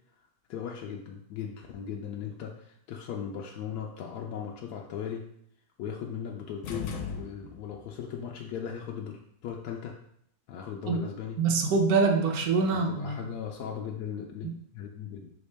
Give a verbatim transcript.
هتبقى وحشه جدا جدا جدا ان انت تخسر من برشلونه بتاع اربع ماتشات على التوالي وياخد منك بطولتين، ولو خسرت الماتش الجاي ده هياخد البطوله الثالثه، هياخد الدوري الاسباني. بس خد بالك برشلونه هتبقى حاجه صعبه جدا.